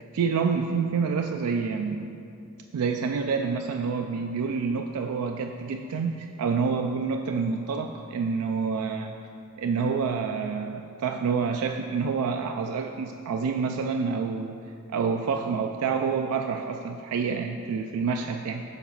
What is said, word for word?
في اللي هم في مدرسة زي زي سمير غانم مثلا، ان هو بي- بيقول نكتة وهو جد جدا، او ان هو بيقول نكتة من منطلق انه ان هو تعرف ان هو شايف ان هو عظ- عظيم مثلا، او او فخم او بتاع، وهو مرح اصلا في الحقيقة يعني في في المشهد يعني.